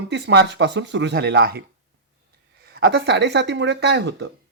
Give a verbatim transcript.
एकोणतीस मार्च पासून सुरू झालेला आहे. आता साडेसातीमुळे काय होतं